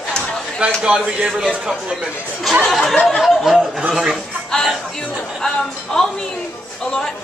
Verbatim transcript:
Thank God we gave her those couple of minutes. uh, you um, all mean a lot.